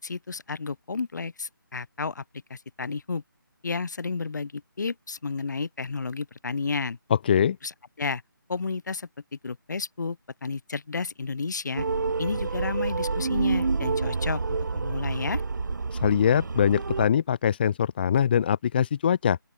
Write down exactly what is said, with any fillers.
situs Argo Kompleks, atau aplikasi Tani Hub yang sering berbagi tips mengenai teknologi pertanian. Oke. Terus ada komunitas seperti grup Facebook Petani Cerdas Indonesia, ini juga ramai diskusinya dan cocok untuk pemula ya. Saya lihat banyak petani pakai sensor tanah dan aplikasi cuaca.